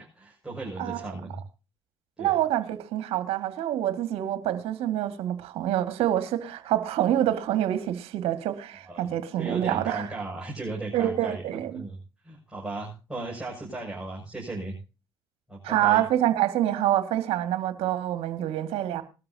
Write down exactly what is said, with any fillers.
都会轮着唱的。哦，那我对，感觉挺好的，好像我自己我本身是没有什么朋友，所以我是和朋友的朋友一起去的，就感觉挺就有点无聊的。尴尬，就有点对对尴尬一点。对，嗯，好吧，那我们下次再聊吧，谢谢你，啊，拜好，拜。非常感谢你和我分享了那么多，我们有缘再聊。